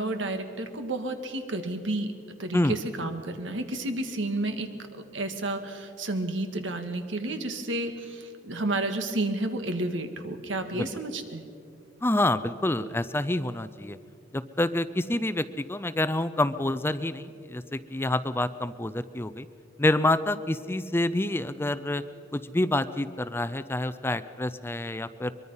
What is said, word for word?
और डायरेक्टर को बहुत ही करीबी तरीके हुँ। से काम करना है, किसी भी सीन में एक ऐसा संगीत डालने के लिए जिससे हमारा जो सीन है वो एलिवेट हो। क्या आप ये बिल्कुल। समझते हैं? हाँ, हाँ, बिल्कुल ऐसा ही होना चाहिए। जब तक किसी भी व्यक्ति को मैं कह रहा हूँ कंपोज़र ही नहीं, जैसे कि यहाँ तो बात कंपोज़र की हो गई। निर्माता किसी से भी अगर कुछ भी बातचीत कर रहा है, चाहे उसका एक्ट्रेस है या फिर